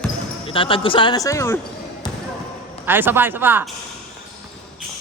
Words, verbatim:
Itatag ko sana sa'yo eh. Ay, isa pa, isa pa.